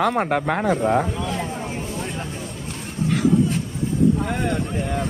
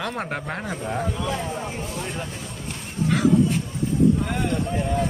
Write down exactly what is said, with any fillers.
ஆமாண்டா பேனர்ரா